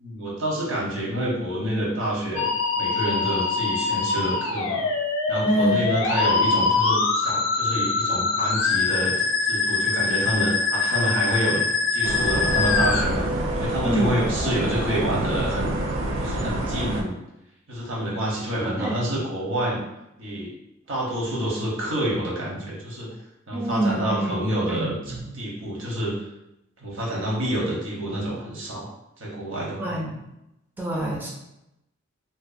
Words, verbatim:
我倒是感觉，因为国内的大学每个人都有自己选修的课嘛，然后国内呢，它有一种就是像就是一种班级的制度，就感觉他们啊，他们还会有寄宿的他们大学嘛，所以他们就会有室友，就可以玩的很就是很近，很就是他们的关系就会很好。但是国外你大多数都是课友的感觉，就是能发展到朋友的地步，就是能发展到密友的地步那种很少，在国外的话。对对，